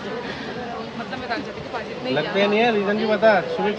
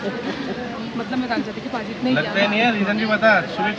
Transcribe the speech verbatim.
मतलब मैं कागजात की पाजित नहीं किया। नहीं है, रीजन भी बता।